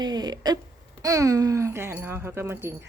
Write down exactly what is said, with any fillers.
เอ๊ะอืมแกน้องเขาก็มากิน